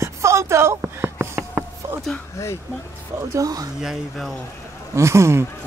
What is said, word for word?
Foto. Foto. Hey. Maak een foto. Jij wel.